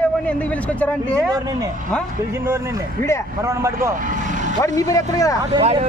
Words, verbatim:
ఎందుకు పిలుచుకొచ్చారంటే వీడే మరి పట్టుకో వాడు మీ పేరు ఎత్తాడు కదా.